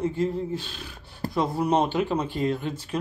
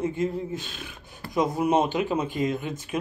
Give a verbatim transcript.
Je vous le montre comment il est ridicule.